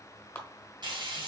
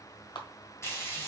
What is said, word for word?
(no speech)